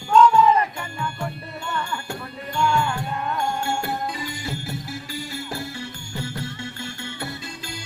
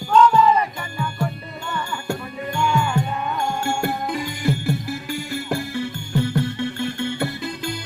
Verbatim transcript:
கண்ணா கொண்டு வா கொண்டு வா